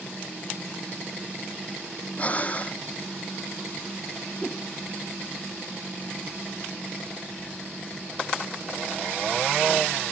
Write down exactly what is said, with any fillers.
(no speech)